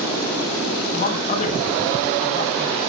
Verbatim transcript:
Come on, hug it.